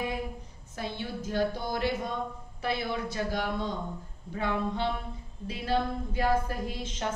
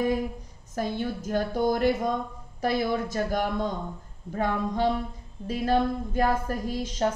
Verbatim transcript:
संयुध्यतोरिव तयोर्जगाम ब्राह्मं दिनं व्यासहि